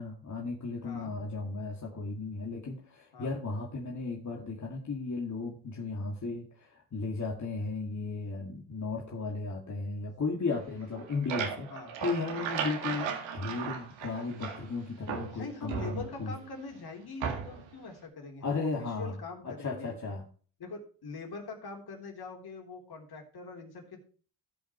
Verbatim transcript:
आने के लिए तो मैं हाँ आ जाऊंगा, ऐसा कोई नहीं है। लेकिन हाँ यार वहाँ पे मैंने एक बार देखा ना कि ये लोग जो यहाँ से ले जाते हैं, ये नॉर्थ वाले आते हैं या कोई भी आते हैं मतलब इंडिया से, हाँ। तो यार उन्हें बिल्कुल भेड़ गाय बकरियों की तरह कोई नहीं, हम कबाड़ लेबर का काम पूछ। करने जाएंगे ही तो क्यों ऐसा करेंगे, हम अरे ऑफिशियल हाँ, काम अच्छा अच्छा करेंगे। अच्छा। देखो, लेबर का काम करने जाओगे वो कॉन्ट्रैक्टर और इन सब के